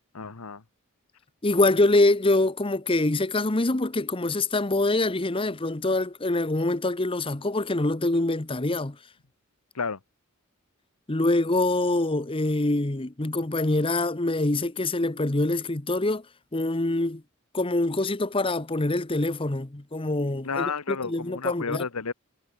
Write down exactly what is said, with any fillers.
Ajá. Igual yo le, yo como que hice caso omiso porque como eso está en bodega, yo dije, no, de pronto al- en algún momento alguien lo sacó porque no lo tengo inventariado. Claro. Luego eh, mi compañera me dice que se le perdió el escritorio, un, como un cosito para poner el teléfono, como el Ah, claro, como teléfono una cuidadora familiar. de teléfono.